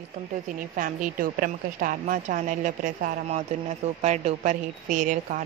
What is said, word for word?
Welcome to cine family two. ప్రముఖ star మా ఛానల్లో ప్రసారం అవుతున్న సూపర్ డూపర్ హిట్ సీరియల్